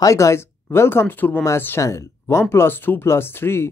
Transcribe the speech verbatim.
Hi guys, welcome to Turbo Maths channel. one plus two plus three